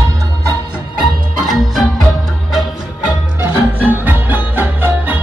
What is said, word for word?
(no speech)